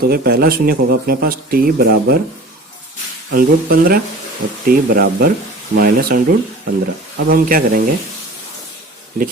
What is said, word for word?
तो भाई पहला शून्य होगा अपने पास टी बराबर अंडर रूट पंद्रह और टी बराबर माइनस अंडर रूट पंद्रह। अब हम क्या करेंगे,